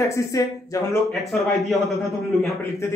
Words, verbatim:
axis से जब हम लोग एक्स और वाई दिया होता था तो हम लोग यहाँ पे लिखते थे